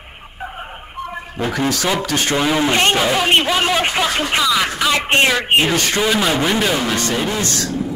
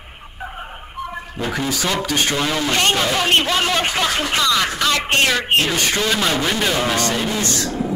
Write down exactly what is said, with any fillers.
Well, can you stop destroying all my Hang stuff? Hang on for me one more fucking time. I dare you. You destroyed my window, Mercedes.